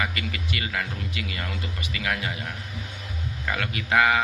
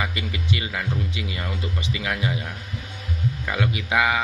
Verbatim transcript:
makin kecil dan runcing ya untuk postingannya ya. Kalau kita